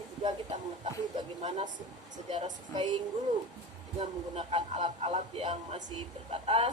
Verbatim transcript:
juga kita mengetahui bagaimana sejarah surveying dulu dengan menggunakan alat-alat yang masih terbatas